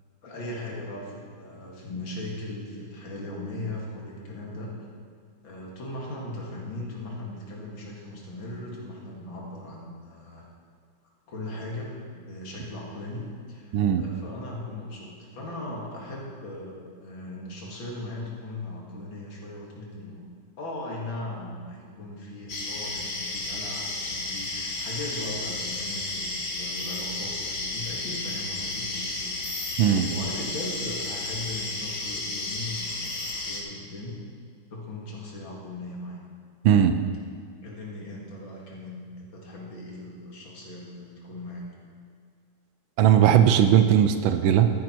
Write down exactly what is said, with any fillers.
في أي حاجة بقى في ال- في المشاكل في الحياة اليومية في كل الكلام ده. آه، طول ما احنا متفاهمين، طول ما احنا بنتكلم بشكل مستمر، طول ما احنا بنعبر عن آه، كل حاجة بشكل عقلاني، آه، امم. فأنا هكون مبسوط. فأنا أحب آه، آه، إن الشخصية اللي معايا تكون عقلانية شوية، وتكون اه اي نعم هيكون في هزار، هيكون في دلع، هيكون في حاجات بقى بتاعت البنات وال- والعلاقات يعني، انت اكيد فاهمها واكيد مبسوط. امم. ووقت الجد احب ان الشخص اللي قدامي او الشخصيات اللي قدامي تكون شخصية عقلانية معايا. امم. كلمني انت بقى كمان، انت تحب ايه في الشخصية اللي تكون معاك؟ انا ما بحبش البنت المسترجله.